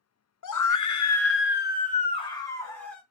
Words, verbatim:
(no speech)